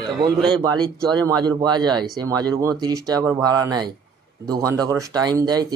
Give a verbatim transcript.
বন্ধুরা এই বালির চরে মাগুর পাওয়া যায়, সেই মাগুরগুলো তিরিশ টাকা করে ভাড়া নেয়, দু ঘন্টা করে টাইম দেয়।